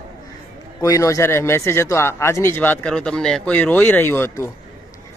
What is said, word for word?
કોઈનો જ્યારે મેસેજ હતો, આજની જ વાત કરું તમને, કોઈ રોઈ રહ્યું હતું